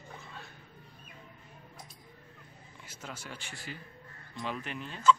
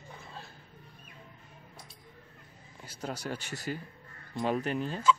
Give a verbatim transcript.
इस तरह से अच्छी सी मल देनी है।